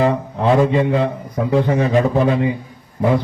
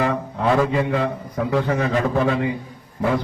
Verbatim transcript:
ఆరోగ్యంగా సంతోషంగా గడపాలని మనసు